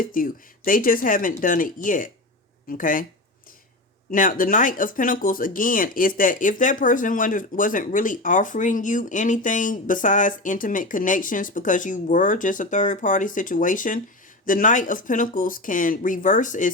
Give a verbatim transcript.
with you. They just haven't done it yet. Okay. Now, the Knight of Pentacles, again, is that if that person wasn't really offering you anything besides intimate connections because you were just a third party situation, the Knight of Pentacles can reverse its